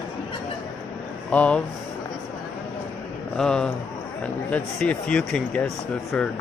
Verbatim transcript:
of, uh, let's see if you can guess the third